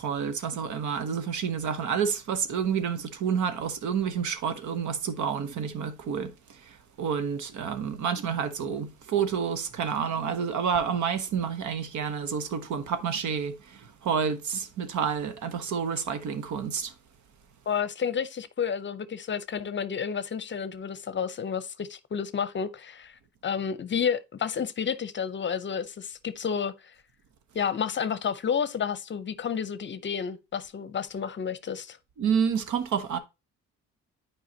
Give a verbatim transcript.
Holz, was auch immer. Also so verschiedene Sachen. Alles, was irgendwie damit zu tun hat, aus irgendwelchem Schrott irgendwas zu bauen, finde ich mal cool. Und ähm, manchmal halt so Fotos, keine Ahnung. Also, aber am meisten mache ich eigentlich gerne so Skulpturen, Pappmaché, Holz, Metall, einfach so Recycling-Kunst. Boah, das klingt richtig cool. Also wirklich so, als könnte man dir irgendwas hinstellen und du würdest daraus irgendwas richtig Cooles machen. Ähm, wie, was inspiriert dich da so? Also ist es gibt so, ja, machst du einfach drauf los oder hast du, wie kommen dir so die Ideen, was du, was du machen möchtest? Mm, Es kommt drauf an.